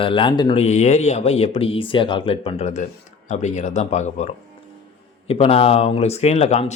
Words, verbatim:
லேண்டினுடைய ஏரியாவை எப்படி ஈஸியாக கால்குலேட் பண்ணுறது அப்படிங்கிறது தான் பார்க்க போகிறோம். இப்போ நான் உங்களுக்கு ஸ்க்ரீனில் காமிச்சு